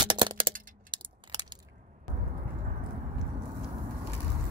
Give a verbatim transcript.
(no speech)